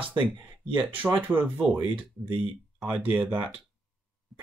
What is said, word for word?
thing. Yet try to avoid the idea that